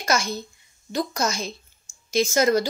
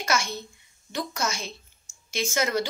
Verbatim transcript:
काही दुःख आहे ते सर्व दुःख